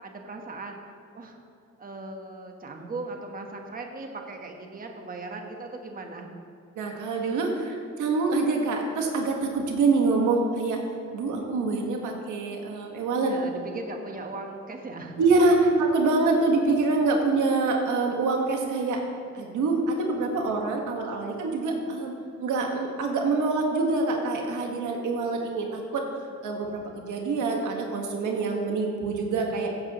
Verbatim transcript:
ada perasaan, wah, eee, canggung atau merasa keren nih pakai kayak ginian pembayaran gitu atau gimana? Nah, kalau dulu canggung aja, Kak, terus agak takut juga nih ngomong kayak, "Bu, aku mau bayarnya pakai, eee, e-wallet." Eee, dipikir nggak punya uang cash ya? Iya, takut banget tuh dipikirnya nggak punya, eee, uang cash kayak, aduh ada beberapa orang awal-awalnya kan juga, eee, nggak agak menolak juga, Kak, kayak kehadiran e-wallet ini takut, eee, beberapa kejadian ada konsumen yang menipu juga kayak